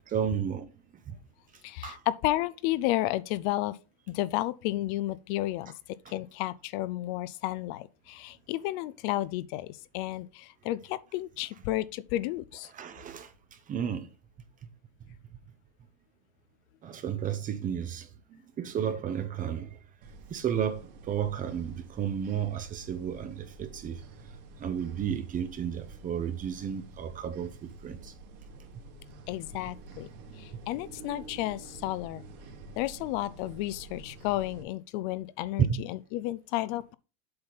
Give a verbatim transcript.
Tomo. Apparently, they're a develop, developing new materials that can capture more sunlight, even on cloudy days, and they're getting cheaper to produce. Mm, that's fantastic news. Big solar panel can, big solar power can become more accessible and effective, and will be a game changer for reducing our carbon footprint. Exactly. And it's not just solar. There's a lot of research going into wind energy and even tidal.